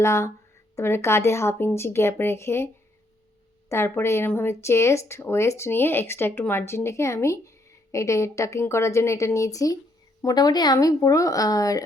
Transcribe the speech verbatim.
গলা, তারপরে কাঁধে হাফ ইঞ্চি গ্যাপ রেখে তারপরে এরকমভাবে চেস্ট ওয়েস্ট নিয়ে এক্সট্রা একটু মার্জিন রেখে আমি এটা টাকিং করার জন্য এটা নিয়েছি। মোটামুটি আমি পুরো